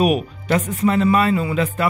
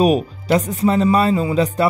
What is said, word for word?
So, das ist meine Meinung und das darf